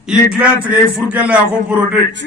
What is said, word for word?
I ye dilan tigɛ i furukɛla a ko brodé